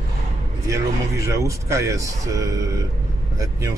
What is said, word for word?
Wielu mówi, że Ustka jest letnią